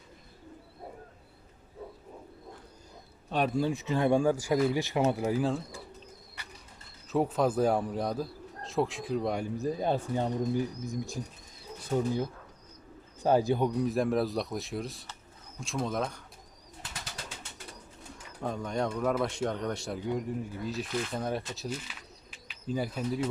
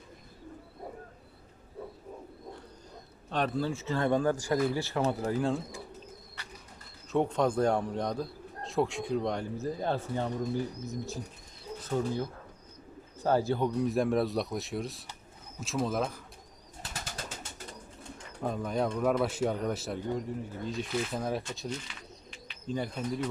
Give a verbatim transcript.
Ardından üç gün hayvanlar dışarıya bile çıkamadılar, inanın. Çok fazla yağmur yağdı. Çok şükür bu halimize. Yağsın, yağmurun bir, bizim için sorunu yok. Sadece hobimizden biraz uzaklaşıyoruz. Uçum olarak. Vallahi yavrular başlıyor arkadaşlar. Gördüğünüz gibi iyice şöyle kenara kaçırayım. İnerken de bir